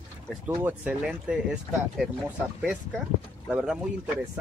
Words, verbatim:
Estuvo excelente esta hermosa pesca, la verdad muy interesante.